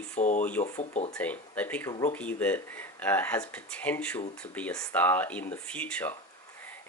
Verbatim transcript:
for your football team. They pick a rookie that uh, has potential to be a star in the future.